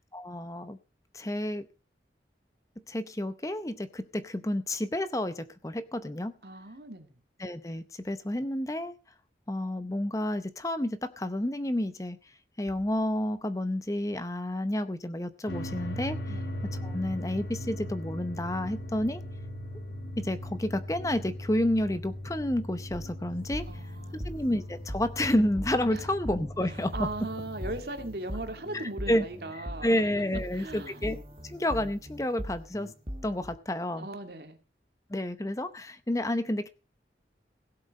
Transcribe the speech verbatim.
어 제 제 기억에 이제 그때 그분 집에서 이제 그걸 했거든요. 아 네네. 네네. 집에서 했는데 어 뭔가 이제 처음 이제 딱 가서 선생님이 이제 예 영어가 뭔지 아냐고 이제 막 여쭤보시는데 네. 저는 에이비시디도 모른다 했더니 이제 거기가 꽤나 이제 교육열이 높은 곳이어서 그런지 아. 선생님은 이제 저 같은 사람을 처음 본 거예요. 아 열 살인데 영어를 하나도 모르는 네. 아이가. 네. 그래서 되게 충격 아닌 충격을 받으셨던 것 같아요. 아 네. 네. 그래서 근데 아니 근데